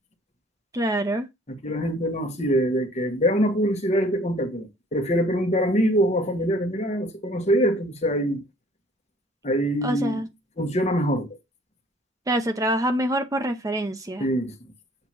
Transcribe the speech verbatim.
Claro. Aquí la gente no así, de, de que vea una publicidad y te contacta. Prefiere preguntar a amigos o a familiares, mira, ¿se conoce esto? O sea, ahí, O ahí sea, funciona mejor. claro, se trabaja mejor por referencia. Sí, sí.